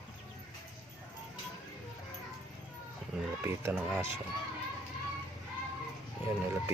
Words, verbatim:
Nilapitan ng aso. Yan, nilapitan.